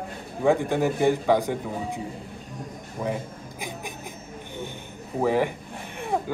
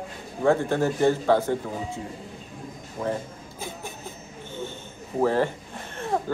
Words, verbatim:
Tu vas t'éteindre un piège par cette nourriture. Ouais. Ouais.